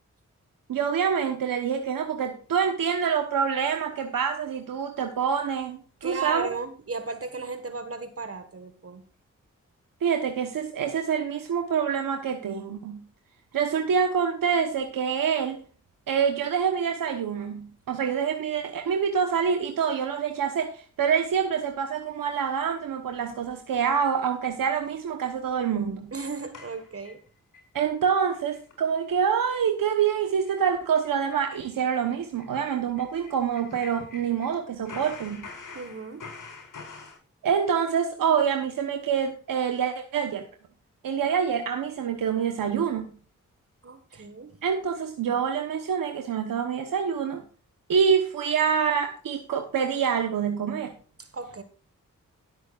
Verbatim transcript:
Yo obviamente le dije que no, porque tú entiendes los problemas que pasan si tú te pones, tú sabes. Claro, y aparte que la gente va a hablar disparate después. Fíjate que ese es, ese es el mismo problema que tengo. Resulta y acontece que él, eh, yo dejé mi desayuno. O sea, yo dejé mi, de- él me invitó a salir y todo, yo lo rechacé, pero él siempre se pasa como halagándome por las cosas que hago, aunque sea lo mismo que hace todo el mundo. Ok. Entonces, como de que, ay, qué bien hiciste tal cosa y los demás hicieron lo mismo. Obviamente un poco incómodo, pero ni modo que soporten. Ujú. Entonces, hoy a mí se me quedó, el día de ayer, perdón, el día de ayer a mí se me quedó mi desayuno. Ok. Entonces yo le mencioné que se me quedó mi desayuno y fui a, y co- pedí algo de comer. Ok.